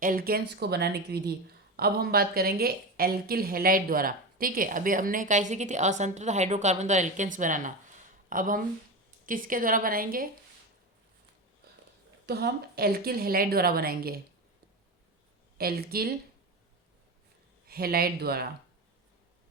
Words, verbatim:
Alkanes को बनाने की विधि। अब हम बात करेंगे एल्किल हैलाइड द्वारा, ठीक है। अभी हमने कैसे की थी, असंतृप्त हाइड्रोकार्बन द्वारा एल्केन्स बनाना। अब हम किसके द्वारा बनाएंगे, तो हम एल्किल हैलाइड द्वारा बनाएंगे, एल्किल हैलाइड द्वारा,